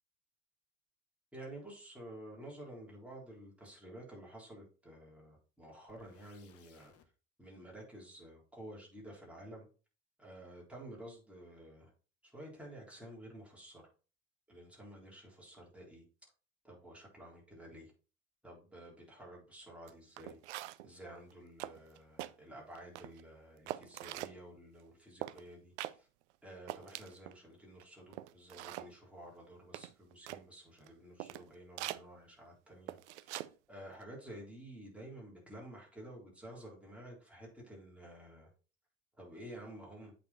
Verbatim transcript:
يعني بُص، آه، نظرًا لبعض التسريبات اللي حصلت آه، مؤخرًا يعني آه، من مراكز آه، قوى جديدة في العالم، آآ تم رصد آه، شوية يعني أجسام غير مفسّرة، الإنسان ما قدرش يفسّر ده إيه، طب هو شكله عامل كده ليه؟ طب آه، بيتحرك بالسرعة دي إزاي؟ إزاي عنده ال آه، الأبعاد ال الفيزيائية وال والفيزيقية دي؟ آه طب احنا ازاي مش قادرين نرصده؟ ازاي قادرين نشوفه على الرادار بس كجسيم، بس مش قادرين نرصده بأي نوع من أنواع الإشعاعات تانية؟ آه حاجات زي دي دايما بتلمح كده وبتزغزغ دماغك في حتة إن آه طب إيه يا عم هم